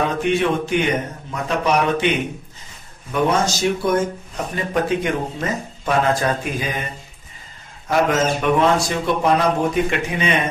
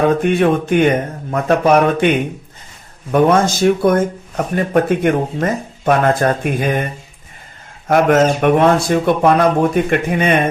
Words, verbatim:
पार्वती जो होती है, माता पार्वती भगवान शिव को एक अपने पति के रूप में पाना चाहती है। अब भगवान शिव को पाना बहुत ही कठिन है।